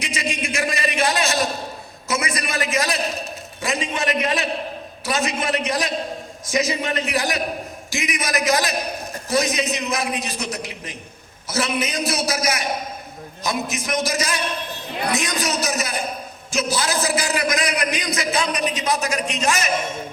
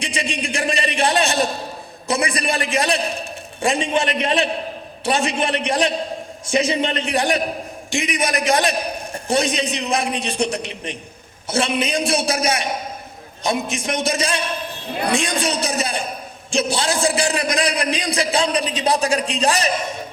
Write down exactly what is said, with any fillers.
Checking के कर्मचारी का अलग अलग, कॉमर्शियल वाले की अलग, रनिंग वाले की अलग, ट्रैफिक वाले की अलग, सेशन वाले की अलग, टीडी वाले के अलग। कोई सी ऐसी विभाग नहीं जिसको तकलीफ नहीं। अगर हम नियम से उतर जाए, हम किस में उतर जाए? नियम से उतर जाए। जो भारत सरकार ने बनाए हुए नियम से काम करने की बात अगर की जाए